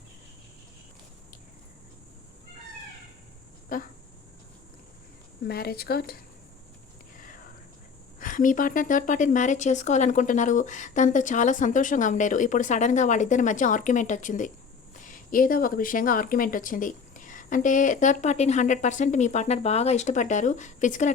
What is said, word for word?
Marriage card. మీ partner third పార్టీని marriage చేసుకోవాలనుకుంటున్నారు, దాంతో చాలా సంతోషంగా ఉండేరు. ఇప్పుడు సడన్గా వాళ్ళిద్దరి మధ్య ఆర్గ్యుమెంట్ వచ్చింది, ఏదో ఒక విషయంగా ఆర్గ్యుమెంట్ వచ్చింది. అంటే థర్డ్ పార్టీని హండ్రెడ్ పర్సెంట్ మీ పార్ట్నర్ బాగా ఇష్టపడ్డారు, ఫిజికల్